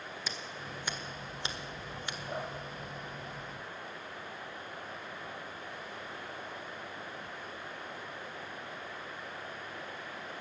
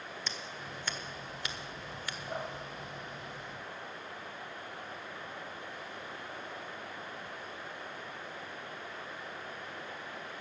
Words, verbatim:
(no speech)